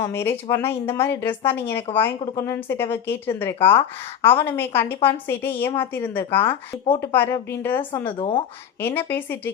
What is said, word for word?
Marriage பண்ணால் இந்த மாதிரி ட்ரெஸ் தான் நீங்கள் எனக்கு வாங்கி கொடுக்கணும்னு சொல்லிட்டு அவள் கேட்டிருந்திருக்கா. அவனுமே கண்டிப்பான்னு சொல்லிட்டு ஏமாற்றி இருந்திருக்கான். நீ போட்டு பாரு அப்படின்றத சொன்னதும் என்ன பேசிட்டு